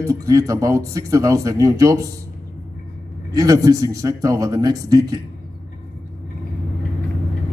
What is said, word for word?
to create about sixty thousand new jobs in the fishing sector over the next decade.